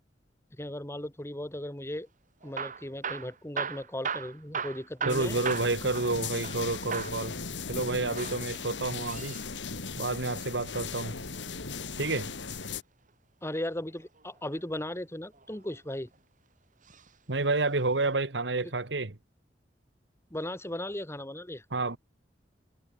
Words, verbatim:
लेकिन अगर मान लो थोड़ी बहुत अगर मुझे मतलब कि मैं कहीं भटकूंगा तो मैं कॉल कर दूँगा, कोई दिक्कत नहीं। जरूर जरूर भाई, कर दो भाई, करो करो कॉल। चलो भाई अभी तो मैं सोता हूँ, अभी बाद में आपसे बात करता हूँ, ठीक है? अरे यार अभी तो अभी तो बना रहे थे ना तुम कुछ भाई? नहीं भाई अभी हो गया भाई खाना ये खा के। बना से बना लिया, खाना बना लिया? हाँ